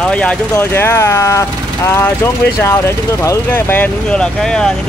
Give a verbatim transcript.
Bây giờ chúng tôi sẽ à, xuống phía sau để chúng tôi thử cái ben cũng như là cái những